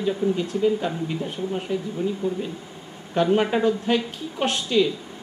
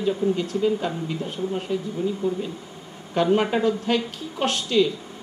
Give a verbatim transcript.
যখন গেছিলেন কারণ বিদ্যাসাগর মশাই জীবনী পড়বেন, কর্ণাটার অধ্যায় কি কষ্টে